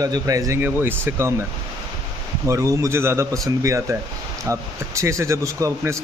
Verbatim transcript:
जो प्राइसिंग है वो इससे कम है और वो मुझे ज़्यादा पसंद भी आता है। आप अच्छे से जब उसको आप अपने